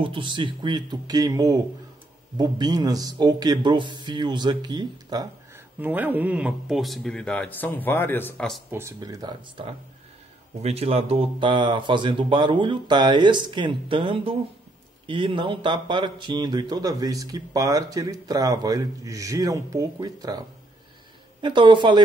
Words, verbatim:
curto-circuito queimou bobinas ou quebrou fios aqui, tá? Não é uma possibilidade, são várias as possibilidades, tá? O ventilador está fazendo barulho, está esquentando e não está partindo. E toda vez que parte ele trava, ele gira um pouco e trava. Então eu falei